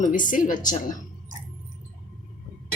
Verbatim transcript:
Whistle வச்சிடலாம்.